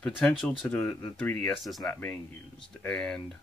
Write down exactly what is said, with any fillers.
potential to the, the three D S that's not being used. And